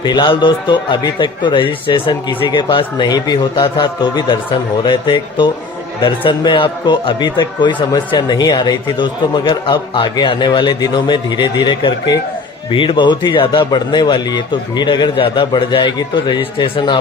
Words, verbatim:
फिलहाल दोस्तों अभी तक तो रजिस्ट्रेशन किसी के पास नहीं भी होता था तो भी दर्शन हो रहे थे। तो दर्शन में आपको अभी तक कोई समस्या नहीं आ रही थी दोस्तों, मगर अब आगे आने वाले दिनों में धीरे धीरे करके भीड़ बहुत ही ज़्यादा बढ़ने वाली है। तो भीड़ अगर ज़्यादा बढ़ जाएगी तो रजिस्ट्रेशन आप